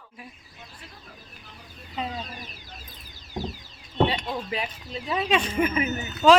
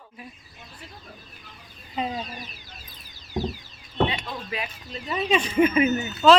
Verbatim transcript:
ও bag তুলে যায় গেছে।